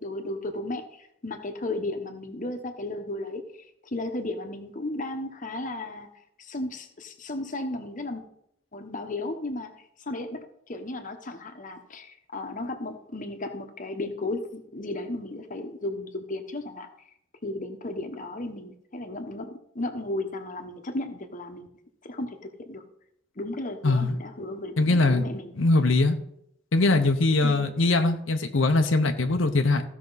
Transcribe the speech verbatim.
đối đối với bố mẹ. Mà cái thời điểm mà mình đưa ra cái lời hứa đấy thì là thời điểm mà mình cũng đang khá là sông sông xanh, mà mình rất là muốn báo hiếu. Nhưng mà sau đấy bất kiểu như là nó chẳng hạn là uh, nó gặp một mình gặp một cái biến cố gì đấy mà mình sẽ phải dùng dùng tiền trước chẳng hạn, thì đến thời điểm đó thì mình sẽ phải ngậm ngậm ngậm ngùi rằng là mình phải chấp nhận việc là mình sẽ không thể thực hiện được đúng cái lời hứa à, mình đã hứa với em nghĩ là mẹ mình. Hợp lý á. Em nghĩ là nhiều khi uh, như em á, em sẽ cố gắng là xem lại cái mức độ thiệt hại